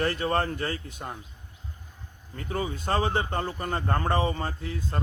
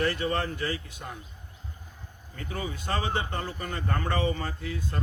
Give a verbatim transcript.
જય જવાન જય કિસાન મિત્રો, વિસાવદર તાલુકાના ગામડાઓમાંથી